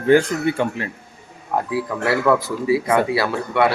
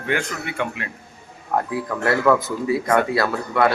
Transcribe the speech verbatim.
Where should we complain? అది complaint box ఉంది కాబట్టి అమృత్ భారత్